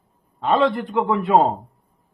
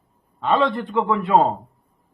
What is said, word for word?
ఆలోచించుకో కొంచెం.